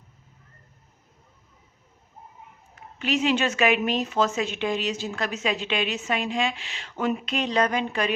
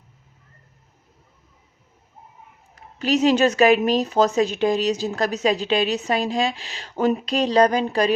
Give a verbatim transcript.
please angels guide me for Sagittarius, जिनका भी Sagittarius sign है उनके लव एंड करियर